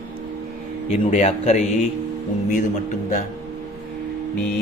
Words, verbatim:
என்னுடைய அக்கறையை உன் மீது மட்டும்தான். நீ